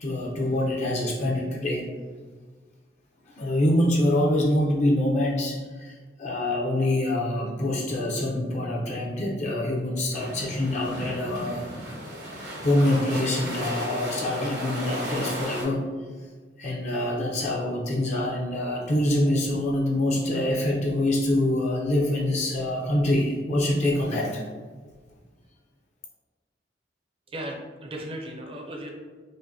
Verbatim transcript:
to, to what it has expanded today. Uh, humans were always known to be nomads. Uh, only uh, post a certain point of time did uh, humans start settling down at a permanent place and uh, start living in that place forever. And uh, that's how things are. And uh, tourism is one of the most uh, effective ways to uh, live in this uh, country. What's your take on that? Yeah, definitely. You know, earlier